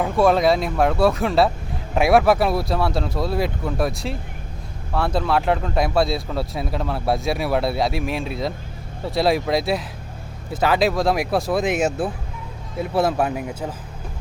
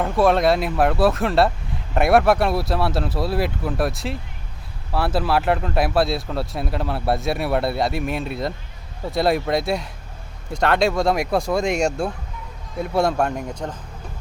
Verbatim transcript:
పడుకోవాలి కదా, నేను పడుకోకుండా డ్రైవర్ పక్కన కూర్చొని అంతను చోలు పెట్టుకుంటూ వచ్చి అంతా మాట్లాడుకుంటూ టైంపాస్ చేసుకుంటూ వచ్చిన. ఎందుకంటే మనకు బస్ జర్నీ పడదు, అది మెయిన్ రీజన్. సో చలో ఇప్పుడైతే స్టార్ట్ అయిపోదాం, ఎక్కువ సోది వేయద్దు, వెళ్ళిపోదాం పాండి ఇంకా. చలో